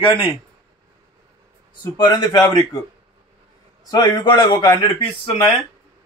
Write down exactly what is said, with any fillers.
కానీ సూపర్ ఉంది fabric. So ఇవి కూడా ఒక హండ్రెడ్ పీసెస్ ఉన్నాయి.